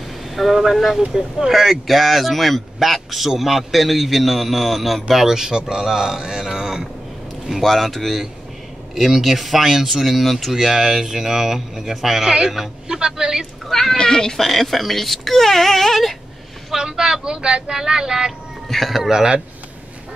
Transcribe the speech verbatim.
Hey guys, went back. So Martin arrivé dans dans barbershop là là and um m'boit l'entrée et m'gen fine soling dans tout guys, you know. M'gen fine out now. Family squad. Hey, fine family squad. From Babu Gazalalad. Ulalad.